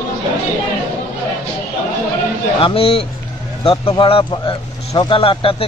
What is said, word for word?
আমি দত্তপাড়া সকাল আটটাতে